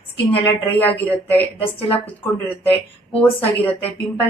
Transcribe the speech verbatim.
skin ಎಲ್ಲ dry ಆಗಿರುತ್ತೆ, dust ಎಲ್ಲ ಕುತ್ಕೊಂಡಿರುತ್ತೆ, ಪೋರ್ಸ್ ಆಗಿರುತ್ತೆ, ಪಿಂಪಲ್